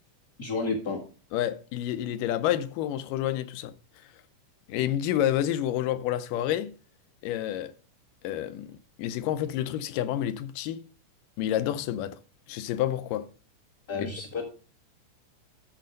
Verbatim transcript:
Jean Lépin. Ouais, il, y- il était là-bas et du coup, on se rejoignait tout ça. Et il me dit, bah, vas-y, je vous rejoins pour la soirée. Et, euh, euh, et c'est quoi en fait le truc, c'est qu'Abraham, il est tout petit, mais il adore se battre. Je sais pas pourquoi. Euh, Et, je sais pas.